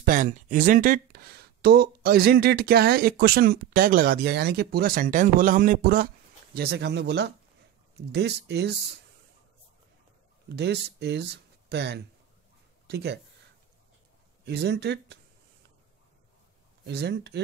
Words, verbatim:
Pen, isn't it. तो isn't it क्या है, एक क्वेश्चन टैग लगा दिया, यानी कि पूरा सेंटेंस बोला हमने पूरा, जैसे कि हमने बोला this is this is pen, ठीक है, इजंट इट इजंट इट